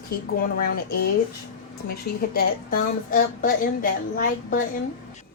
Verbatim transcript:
Keep going around the edge. Make sure you hit that thumbs up button, that like button.